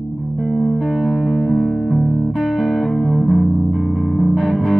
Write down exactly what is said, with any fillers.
(no speech)